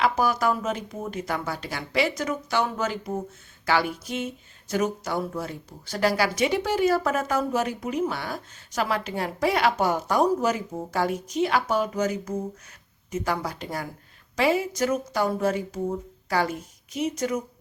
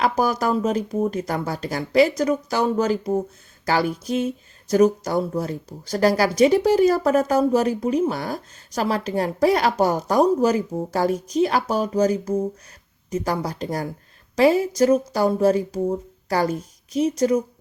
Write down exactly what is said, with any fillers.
apel tahun dua ribu ditambah dengan P jeruk tahun dua ribu kali Q jeruk tahun dua ribu. Sedangkan J D P real pada tahun dua ribu lima sama dengan P apel tahun dua ribu kali Q apel dua ribu ditambah dengan P jeruk tahun dua ribu kali Q jeruk